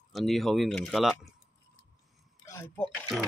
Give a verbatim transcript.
ani hoin kan kala